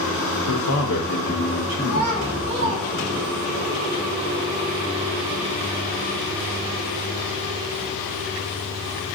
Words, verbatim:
Her father had been returned.